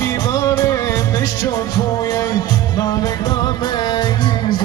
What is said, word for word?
Imane, nishon tvoje, na regna me